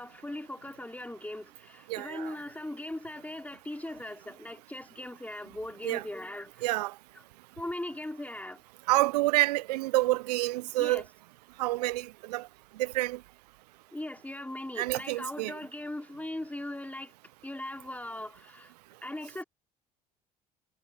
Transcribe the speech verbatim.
fully focus only on games. Yeah, Even yeah, uh, some games are there that teaches us, like chess games you have, board games yeah, you have, yeah. so many games you have. Outdoor and indoor games. Uh, Yes, how many the different yes, you have many. Like anything's outdoor game. games means you will like you'll have uh, an exercise